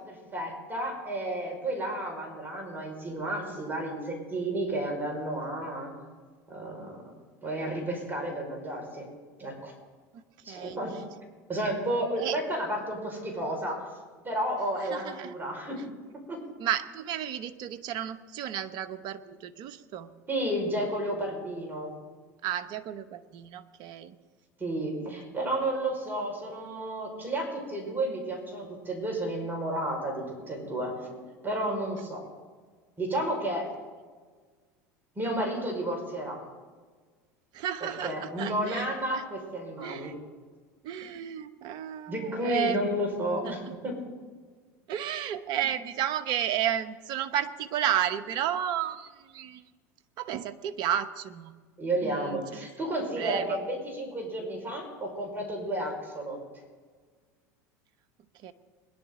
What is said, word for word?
perfetta, e poi là andranno a insinuarsi vari insettini che andranno a, uh, poi a ripescare per mangiarsi. Ecco. Ok. Questa è una parte un po' schifosa, però oh, è la natura. Ma tu mi avevi detto che c'era un'opzione al drago barbuto, giusto? Sì, il geco leopardino. Ah, geco leopardino, ok. Sì, però non lo so, sono... ce li ha tutti e due, mi piacciono tutti e due, sono innamorata di tutti e due, però non so. Diciamo che mio marito divorzierà, perché non ama questi animali. Di cui eh, non lo so. eh, diciamo che eh, sono particolari, però vabbè, se a te piacciono. Io li amo. Tu consideri che venticinque giorni fa ho comprato due axolot. Ok.